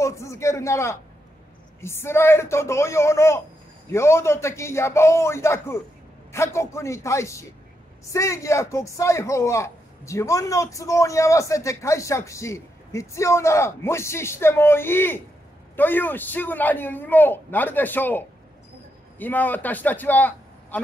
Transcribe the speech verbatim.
を続けるなら、イスラエルと同様の領土的野望を抱く他国に対し、正義や国際法は自分の都合に合わせて解釈し、必要なら無視してもいいというシグナルにもなるでしょう。今私たちは